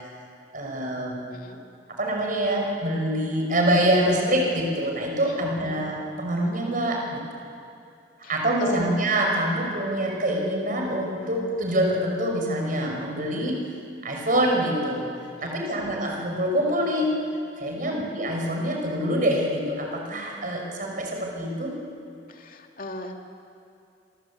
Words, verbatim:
eee, Mhm. apa namanya ya, beli eee, bayar listrik gitu. Nah itu Mhm ada mhm. pengaruhnya nggak gitu? Atau misalnya kamu punya keinginan untuk tujuan tertentu misalnya mau beli iPhone gitu, tapi Mhm. karena nggak kumpul-kumpul nih, kayaknya beli iPhone-nya tunggu dulu deh gitu. Apakah, eee, sampai seperti itu? Eee